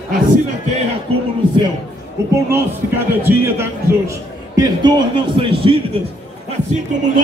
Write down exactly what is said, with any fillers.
assim na terra como no céu. O pão nosso de cada dia dá-nos hoje. Perdoa nossas dívidas, assim como nós